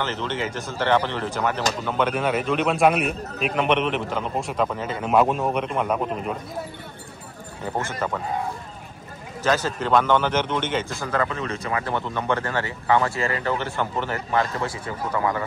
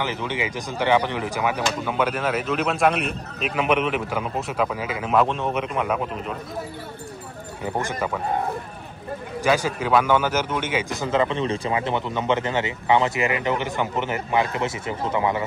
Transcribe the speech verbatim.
चांगली जोडी घ्यायची असेल तर आपण व्हिडिओच्या माध्यमातून नंबर देणार आहे। जोडी पण चांगली आहे, एक नंबर जोडी मित्रांनो। पाहू शकता आपण या ठिकाणी मागून वगैरे तुम्हाला दाखवतो मी जोड, हे पाहू शकता आपण। ज्या शेतकरी बांधवांना जर जोडी घ्यायची असेल तर आपण व्हिडिओच्या माध्यमातून नंबर देणार आहे। कामाची गॅरंटी वगैरे संपूर्ण आहेत, मार्के बसेचे स्वतः मला